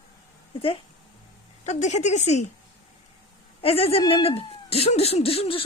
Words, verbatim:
এই যে টক দেখে গেছি এই যে যেমনি ঢুসুম ঢুসুম ঢুসুম ঢুসুম